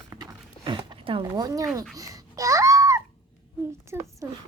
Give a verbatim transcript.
나 원영이 야 미쳤어.